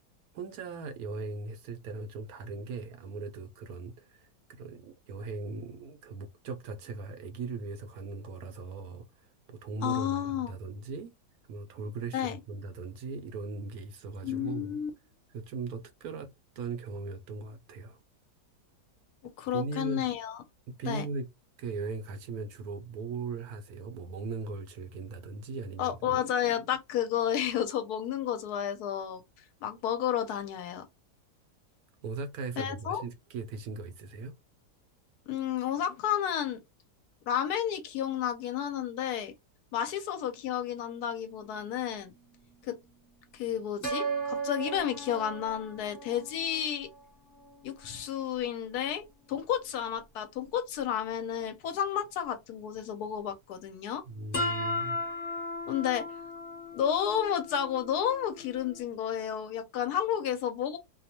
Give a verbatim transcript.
혼자 여행했을 때랑 좀 다른 게 아무래도 그런 그런 여행 그 목적 자체가 아기를 위해서 가는 거라서 뭐 동물원을 아, 간다든지 뭐 돌그래시를 네. 본다든지 이런 게 있어가지고 음, 좀 더 특별했던 경험이었던 것 같아요. 뭐 비님은 그렇겠네요. 네. 비님은 그 여행 가시면 주로 뭘 하세요? 뭐 먹는 걸 즐긴다든지 아니면 어, 맞아요. 딱 그거예요. 저 먹는 거 좋아해서 막 먹으러 다녀요. 오사카에서 뭐 그래서, 맛있게 드신 거 있으세요? 음, 오사카는 라멘이 기억나긴 하는데, 맛있어서 기억이 난다기보다는, 그, 그 뭐지? 갑자기 이름이 기억 안 나는데, 돼지 육수인데, 돈코츠, 아, 맞다. 돈코츠 라멘을 포장마차 같은 곳에서 먹어봤거든요. 음, 근데 너무 짜고 너무 기름진 거예요. 약간 한국에서 먹,